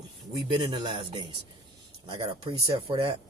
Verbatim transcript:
we've been in the last days. And I got a preset for that.